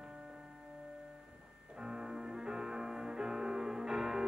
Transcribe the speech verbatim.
(no speech)